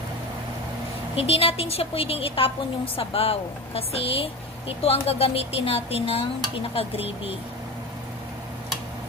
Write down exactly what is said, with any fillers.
Hindi natin siya pwedeng itapon yung sabaw. Kasi ito ang gagamitin natin ng pinaka-gravy.